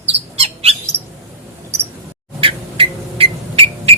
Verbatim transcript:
(no speech)